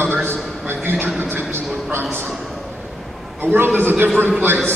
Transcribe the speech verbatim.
others, my future continues to look promising. The world is a different place.